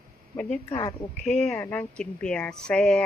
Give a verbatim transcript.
บรรยากาศโอเคอะ นั่งกินเบียร์แซ่บ